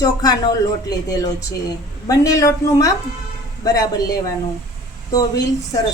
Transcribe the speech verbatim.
ચોખાનો લોટ લીધેલો છે. બંને લોટનું માપ બરાબર લેવાનું તો વ્હીલ સરસ